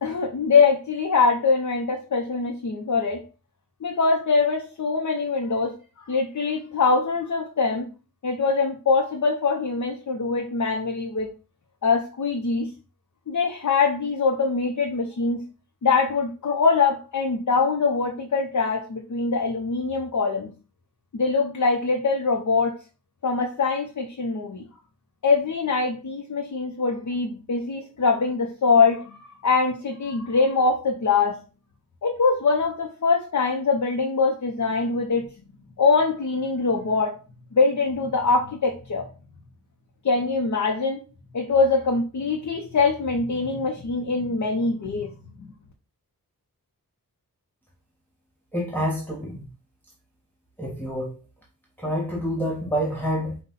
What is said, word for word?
They actually had to invent a special machine for it because there were so many windows, literally thousands of them. It was impossible for humans to do it manually with uh, squeegees. They had these automated machines that would crawl up and down the vertical tracks between the aluminium columns. They looked like little robots from a science fiction movie. Every night, these machines would be busy scrubbing the salt and city grim off the glass. It was one of the first times a building was designed with its own cleaning robot built into the architecture. Can you imagine? It was a completely self maintaining machine in many ways. It has to be. If you try to do that by hand,